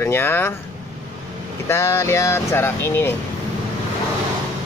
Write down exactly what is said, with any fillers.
Sebenarnya kita lihat jarak ini nih.